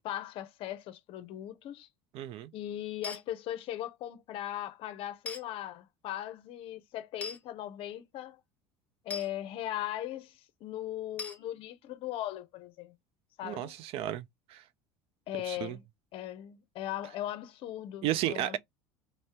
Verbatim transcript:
fácil acesso aos produtos. Uhum. E as pessoas chegam a comprar, pagar, sei lá, quase setenta, noventa é, reais no, no litro do óleo, por exemplo, sabe? Nossa senhora. É, absurdo. É, é, é um absurdo. E assim, então...